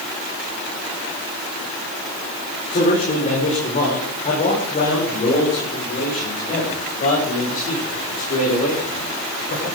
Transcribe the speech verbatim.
So virtually by virtual model, I walk around the old situation together, but in the speaker, straight away.